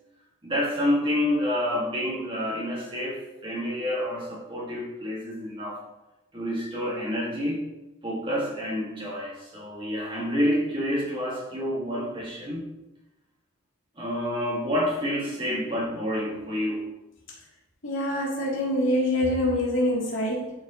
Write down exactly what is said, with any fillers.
That's something uh, being uh, in a safe, familiar, or supportive place is enough to restore energy, focus, and joy. So, yeah, I'm really curious to ask you one question. Uh, what feels safe but boring for you? Yeah, certainly. You shared an amazing insight.